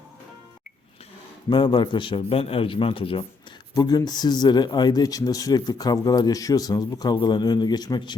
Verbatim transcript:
Merhaba arkadaşlar, ben Ercüment Hoca. Bugün sizlere aile içinde sürekli kavgalar yaşıyorsanız bu kavgaların önüne geçmek için